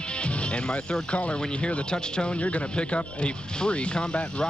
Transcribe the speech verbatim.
And my third caller, when you hear the touch tone, you're going to pick up a free Combat Ride.